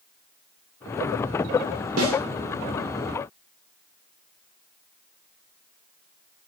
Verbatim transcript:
(no speech)